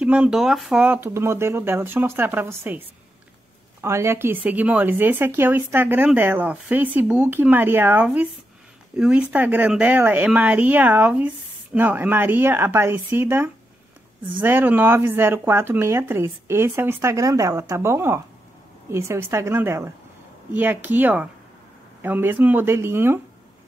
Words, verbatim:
que mandou a foto do modelo dela. Deixa eu mostrar pra vocês. Olha aqui, seguimores, esse aqui é o Instagram dela, ó, Facebook Maria Alves, e o Instagram dela é Maria Alves, não, é Maria Aparecida zero nove zero quatro seis três. Esse é o Instagram dela, tá bom, ó? Esse é o Instagram dela. E aqui, ó, é o mesmo modelinho